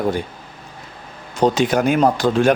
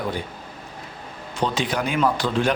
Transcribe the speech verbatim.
করে প্রতিখানি মাত্র দুই লাখ